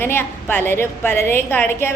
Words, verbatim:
അങ്ങനെയാ പലരും പലരെയും കാണിക്കാൻ